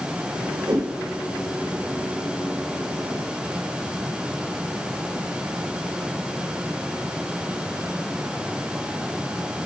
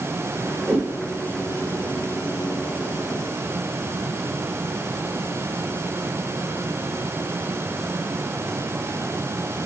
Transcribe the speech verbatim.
(no speech)